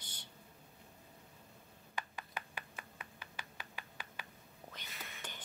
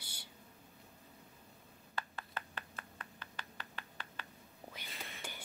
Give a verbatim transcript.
with this